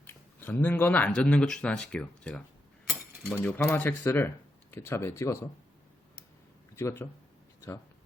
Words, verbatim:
젓는 거는 안 젓는 거 추천하실게요. 제가 한번 요 파마첵스를 케찹에 찍어서 찍었죠? 케찹